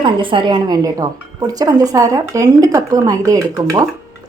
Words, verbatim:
പഞ്ചസാരയാണ് വേണ്ടത് കേട്ടോ. പൊടിച്ച പഞ്ചസാര രണ്ട് കപ്പ് മൈദ എടുക്കുമ്പോൾ